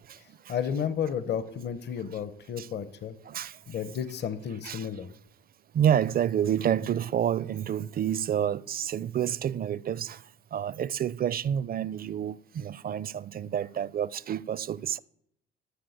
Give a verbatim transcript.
I remember a documentary about Cleopatra that did something similar. Yeah, exactly. We tend to fall into these uh, simplistic narratives. Uh, it's refreshing when you, you know, find something that develops deeper. So,